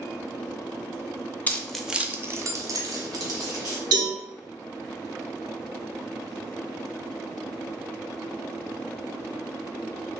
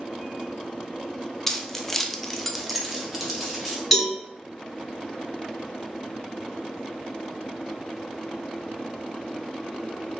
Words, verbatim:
(no speech)